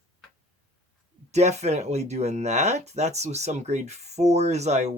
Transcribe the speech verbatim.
definitely doing that. That's with some grade fours I